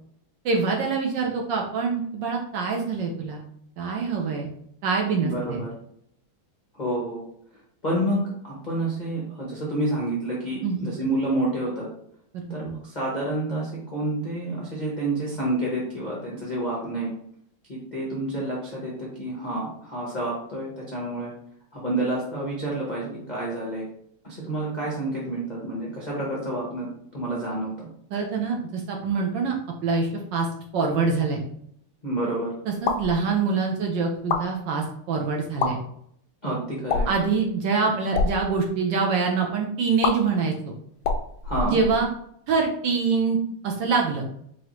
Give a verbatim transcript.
तेव्हा त्याला विचारतो का आपण, की "बाळा काय झालंय तुला? काय हवंय? काय बिनसतंय?" बरोबर. हो, हो. पण मग आपण असे अ, जसं तुम्ही सांगितलं, की हं, हं. जसे मुलं मोठे होतात, तर बरोबर. मग साधारणतः असे कोणते असे जे त्यांचे संकेत आहेत किंवा त्यांचं जे वागणं आहे, की ते तुमच्या लक्षात येतं, की हां, हा असा वागतोय त्याच्यामुळे आपण त्याला असं विचारलं पाहिजे, की काय झालंय? असे तुम्हाला काय संकेत मिळतात? म्हणजे कशा प्रकारचं वागणं तुम्हाला जाणवतं? खरं तर ना, जसं आपण म्हणतो ना, आपलं आयुष्य फास्ट फॉरवर्ड झालंय. बरोबर. तसंच लहान मुलांचं जगसुद्धा फास्ट फॉरवर्ड झालंय. अगदी खरं आहे. आधी ज्या आपल्या ज्या गोष्टी ज्या वयानं आपण टीनेज म्हणायचो, हां. जेव्हा तेरा असं लागलं